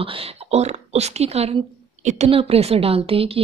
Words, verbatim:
और उसके कारण इतना प्रेशर डालते हैं कि